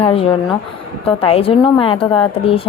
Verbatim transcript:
জন্য। তো তাই জন্য মা এত তাড়াতাড়ি এসে